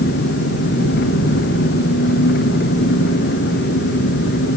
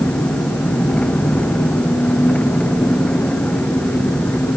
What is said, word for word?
(no speech)